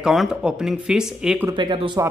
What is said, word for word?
account opening fees एक रुपए का दोस्तों